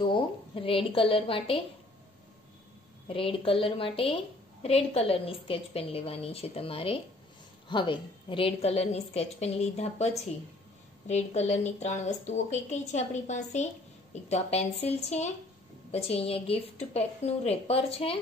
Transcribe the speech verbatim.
તો red colour માટે red colour માટે રેડ કલરની સ્કેચ પેન લેવાની છે તમારે. હવે રેડ કલરની સ્કેચ પેન લીધા પછી રેડ કલરની ત્રણ વસ્તુઓ કઈ કઈ છે આપણી પાસે? એક તો આ પેન્સિલ છે, પછી અહીંયા ગિફ્ટ પેકનું રેપર છે,